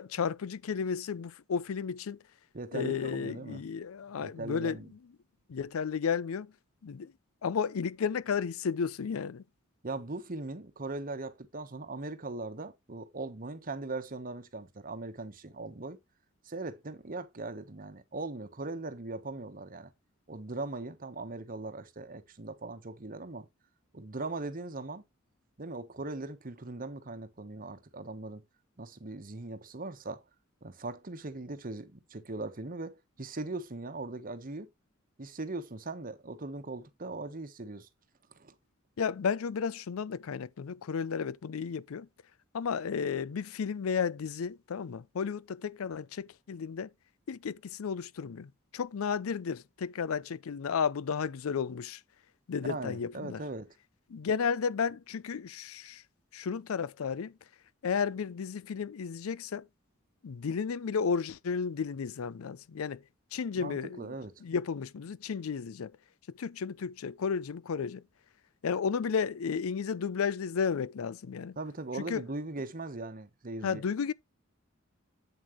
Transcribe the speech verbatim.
çarpıcı kelimesi bu o film için Yeterli olmuyor değil mi? e, Yeterli böyle gelmiyor. yeterli gelmiyor. Ama iliklerine kadar hissediyorsun yani. Ya bu filmin Koreliler yaptıktan sonra Amerikalılar da bu Oldboy'un kendi versiyonlarını çıkarmışlar. Amerikan işi Oldboy. Seyrettim. Yak ya dedim yani. Olmuyor. Koreliler gibi yapamıyorlar yani. O dramayı tam Amerikalılar işte action'da falan çok iyiler ama o drama dediğin zaman değil mi? O Korelilerin kültüründen mi kaynaklanıyor artık adamların nasıl bir zihin yapısı varsa yani farklı bir şekilde çöz- çekiyorlar filmi ve hissediyorsun ya oradaki acıyı hissediyorsun. Sen de oturduğun koltukta o acıyı hissediyorsun. Ya bence o biraz şundan da kaynaklanıyor. Koreliler evet bunu iyi yapıyor. Ama e, bir film veya dizi, tamam mı? Hollywood'da tekrardan çekildiğinde ilk etkisini oluşturmuyor. Çok nadirdir tekrardan çekildiğinde aa bu daha güzel olmuş dedirten Yani evet yapımlar. evet. Genelde ben çünkü ş- şunun taraftarıyım. Eğer bir dizi film izleyeceksem dilinin bile orijinal dilini izlemem lazım. Yani Çince mi Mantıklı evet. yapılmış mı dizi? Çince izleyeceğim. İşte Türkçe mi Türkçe, Korece mi Korece. Yani onu bile e, İngilizce dublajla izlememek lazım yani. Tabii tabii oradaki Çünkü duygu geçmez yani ha seyirciye. duygu